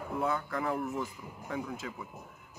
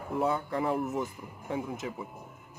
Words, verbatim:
la canalul vostru pentru început.